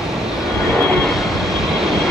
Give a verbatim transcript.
(no speech)